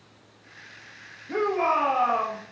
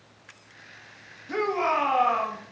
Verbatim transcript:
(no speech)